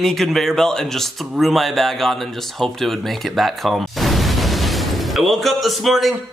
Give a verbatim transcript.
any conveyor belt and just threw my bag on and just hoped it would make it back home. I woke up this morning,